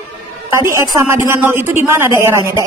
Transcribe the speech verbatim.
Tadi X sama dengan nol itu di mana daerahnya?